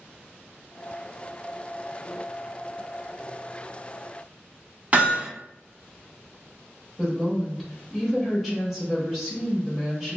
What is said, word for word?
For the moment, Eva had her chance of ever seeing the man she